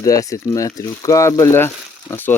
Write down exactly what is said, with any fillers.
десять метрів кабеля, насос